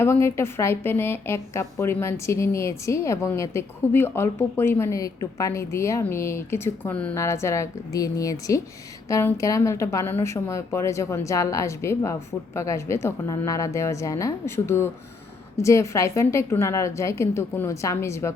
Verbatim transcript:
এবং একটা ফ্রাই প্যানে এক কাপ পরিমাণ চিনি নিয়েছি এবং এতে খুবই অল্প পরিমাণের একটু পানি দিয়ে আমি কিছুক্ষণ নাড়াচাড়া দিয়ে নিয়েছি, কারণ ক্যারামেলটা বানানোর সময় পরে যখন জাল আসবে বা ফুড পাক আসবে তখন আর নাড়া দেওয়া যায় না, শুধু যে ফ্রাই প্যানটা একটু নাড়া যায় কিন্তু কোনো চামিচ বা